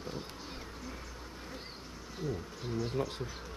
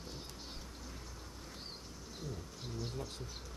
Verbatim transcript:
Oh, and there's lots of